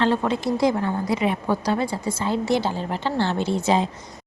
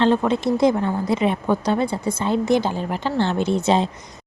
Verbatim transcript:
ভালো করে কিন্তু এবার আমাদের র্যাপ করতে হবে যাতে সাইড দিয়ে ডালের বাটা না বেরিয়ে যায়।